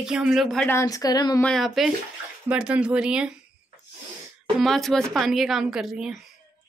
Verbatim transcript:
देखिए हम लोग बाहर डांस कर रहे हैं। मम्मा यहाँ पे बर्तन धो रही हैं। मम्मा सुबह से पानी के काम कर रही हैं।